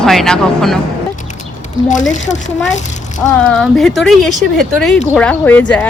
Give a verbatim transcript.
হয় না কখনো। মলের সব সময় ভেতরেই এসে ভেতরেই ঘোরা হয়ে যায়।